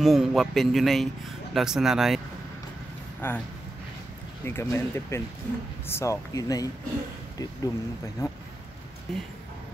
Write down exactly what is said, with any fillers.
มุ่งว่าเป็นอยู่ในลักษณะใดอ่านี่ก็แม่นจะเป็นศอกอยู่ในดุมลงไปเนาะ